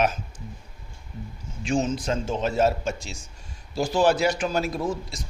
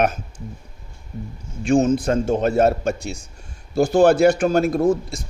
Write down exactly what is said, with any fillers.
जून सन दो हज़ार पच्चीस। दोस्तों, अजय एस्ट्रो मनी गुरु